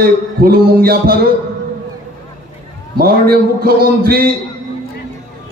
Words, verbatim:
খুলুমুং ইয়াফারো মাননীয় মুখ্যমন্ত্রী